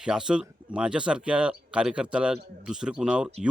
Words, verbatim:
हे असं माझ्यासारख्या कार्यकर्त्याला दुसरं कुणावर येऊ